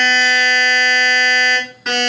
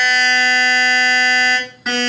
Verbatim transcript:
(no speech)